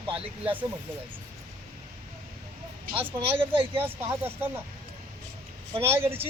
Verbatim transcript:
बालेकिल्ला असं म्हटलं जायचं. आज पन्हाळगडचा इतिहास पाहत असताना पन्हाळगडची